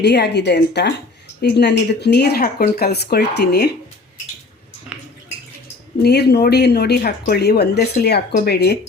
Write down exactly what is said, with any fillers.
Ready ಆಗಿದೆ ಅಂತ. ಈಗ ನಾನು ಇದಕ್ಕೆ ನೀರು ಹಾಕ್ಕೊಂಡು ಕಲಿಸ್ಕೊಳ್ತೀನಿ. ನೀರು ನೋಡಿ ನೋಡಿ ಹಾಕ್ಕೊಳ್ಳಿ, ಒಂದೇ ಸಲ ಹಾಕ್ಕೋಬೇಡಿ.